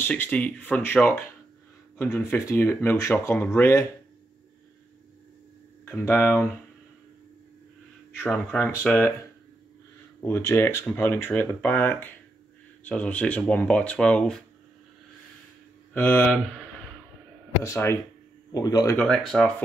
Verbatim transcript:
sixty front shock, one hundred fifty mil shock on the rear. Come down, SRAM crankset, all the G X componentry at the back. So as obviously it's a one by twelve. Um, I say what we got. They got X R